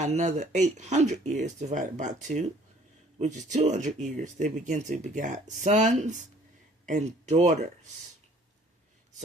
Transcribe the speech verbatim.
another eight hundred years divided by two, which is two hundred years, they begin to beget sons and daughters.